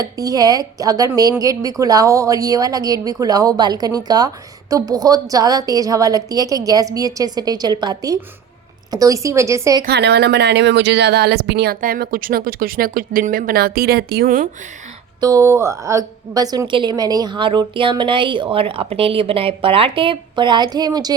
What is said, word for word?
लगती है अगर मेन गेट भी खुला हो और ये वाला गेट भी खुला हो बालकनी का, तो बहुत ज़्यादा तेज़ हवा लगती है कि गैस भी अच्छे से नहीं चल पाती। तो इसी वजह से खाना वाना बनाने में मुझे ज़्यादा आलस भी नहीं आता है, मैं कुछ ना कुछ कुछ ना कुछ दिन में बनाती रहती हूँ। तो बस उनके लिए मैंने यहाँ रोटियाँ बनाई और अपने लिए बनाए पराठे। पराठे मुझे